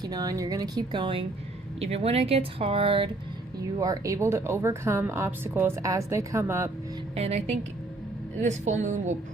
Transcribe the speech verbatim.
on, you're gonna keep going. Even when it gets hard, you are able to overcome obstacles as they come up. And I think this full moon will